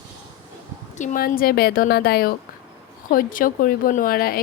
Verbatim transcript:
কিমান যে বেদনাদায়ক, সহ্য কৰিব নোৱাৰা